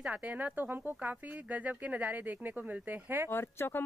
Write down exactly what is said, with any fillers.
जाते हैं ना तो हमको काफी गजब के नजारे देखने को मिलते हैं। और चौखम